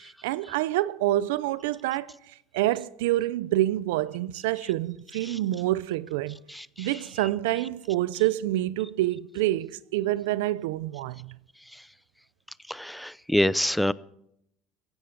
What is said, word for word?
And I have also noticed that ads during drink watching session feel more frequent, which sometimes forces me to take breaks even when I don't want. Yes, uh,